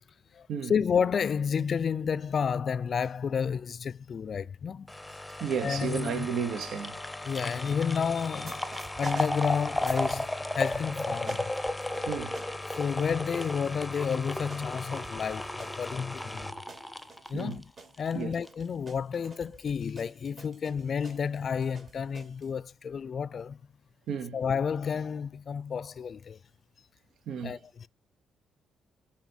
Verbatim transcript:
So if Hmm. water existed in that past, then life could have existed too, right? No, Yes, even I and believe the same. yeah, and even now, underground ice has been found. Hmm. So where there is water, there always a chance of life, according to me. You know, Hmm. and Yes. like you know, water is the key. Like if you can melt that ice and turn into a suitable water, Hmm. survival can become possible there. Hmm. And